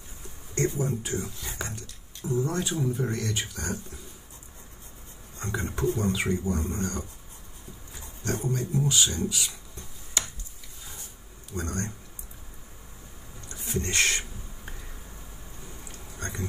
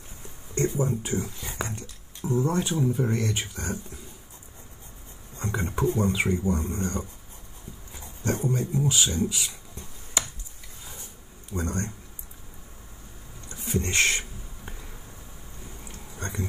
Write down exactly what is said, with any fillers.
it won't do. And right on the very edge of that, I'm going to put one three one. Now, that will make more sense when I finish. I can